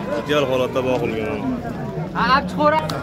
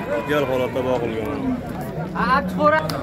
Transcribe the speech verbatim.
Ideal holatda boqilgan.